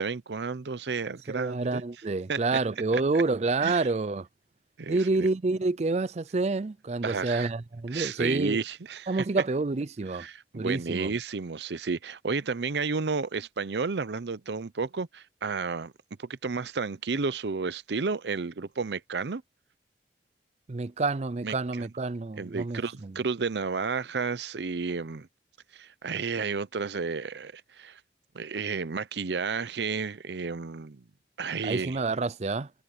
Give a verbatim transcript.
De vez en cuando seas Sea grande. grande, claro, pegó duro, claro. Sí, sí. Diririri, ¿qué vas a hacer cuando Ajá. seas grande? Sí, Sí. esa música pegó durísimo, durísimo. Buenísimo, sí, sí. Oye, también hay uno español, hablando de todo un poco, ah, un poquito más tranquilo su estilo, el grupo Mecano. Mecano, Mecano, Meca- Mecano, el no de me Cruz, suena. Cruz de Navajas y mm, ahí hay otras, eh, eh, maquillaje, em, Ahí ay, sí me agarraste, ¿ah?